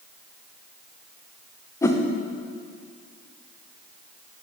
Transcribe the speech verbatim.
(no speech)